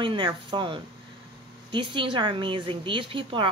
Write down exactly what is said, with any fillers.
their phone. These things are amazing. These people are